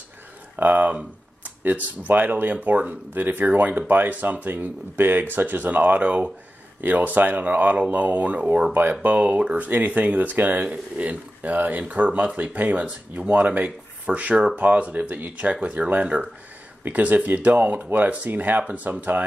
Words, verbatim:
Um, it's vitally important that if you're going to buy something big, such as an auto, you know, sign on an auto loan or buy a boat or anything that's going to in, uh, incur monthly payments, you want to make for sure positive that you check with your lender. Because if you don't, what I've seen happen sometimes